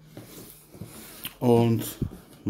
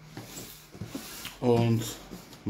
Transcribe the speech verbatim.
Und